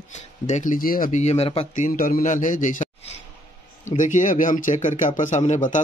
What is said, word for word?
देख लीजिए अभी ये मेरे पास तीन टर्मिनल है। जैसा देखिए अभी हम चेक करके आपका सामने बता